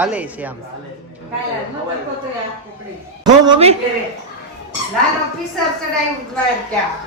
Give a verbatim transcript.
હાલે છે આમ હો મમ્મી લાલો પીસર ચડાયું દ્વાર ક્યાં